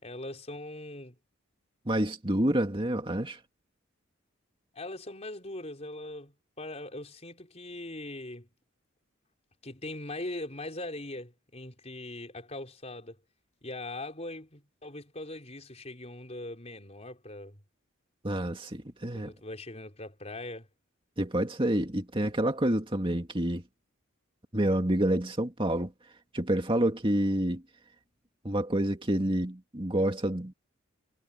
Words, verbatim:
Elas são, Mais dura, né? Eu acho. elas são mais duras. Ela, para- eu sinto que que tem mais, mais areia entre a calçada e a água e talvez por causa disso chegue onda menor para Ah, sim. É, quando tu vai chegando pra praia. e pode ser. E tem aquela coisa também que meu amigo ele é de São Paulo. Tipo, ele falou que uma coisa que ele gosta